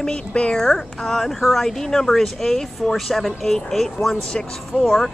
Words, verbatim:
Meet Bear, uh, and her I D number is A four seven eight eight one six four.